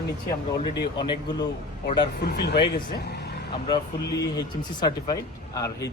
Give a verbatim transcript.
নিচ্ছি আমরা অলরেডি অনেকগুলো অর্ডার ফুলফিল হয়ে গেছে। আমরা fully H M C certified আর